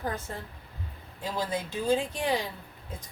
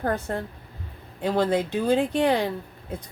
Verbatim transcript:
person, and when they do it again, it's